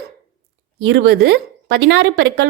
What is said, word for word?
இருபது. பதினாறு பெருக்கல்